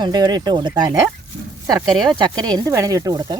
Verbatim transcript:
ഉണ്ടയോടെ ഇട്ട് കൊടുത്താൽ ശർക്കരയോ ചക്കരയോ എന്ത് വേണമെങ്കിലും ഇട്ട് കൊടുക്കാം.